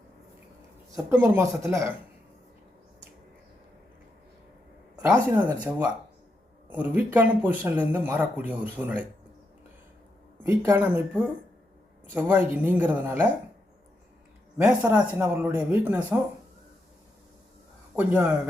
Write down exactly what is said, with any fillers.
September மாதத்தில் ராசிநாதன் செவ்வாய் ஒரு வீக்கான பொசிஷன்லேருந்து மாறக்கூடிய ஒரு சூழ்நிலை. வீக்கான அமைப்பு செவ்வாய்க்கு நீங்கிறதுனால மேசராசி நபர்களுடைய வீக்னஸும் கொஞ்சம்